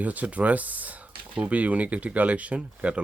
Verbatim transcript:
এই হচ্ছে ড্রেস, খুবই ইউনিক একটি কালেকশন। ক্যাটালগ